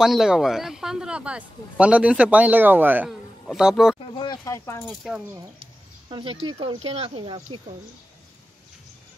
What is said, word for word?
पानी लगा हुआ है? पंद्रह दिन से पानी लगा हुआ है। तो आप लोग पानी हमसे की करूँ, केना करूँ, की करूँ।